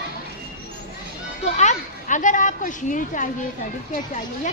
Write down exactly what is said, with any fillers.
तो अब अगर आपको शील्ड चाहिए, सर्टिफिकेट चाहिए या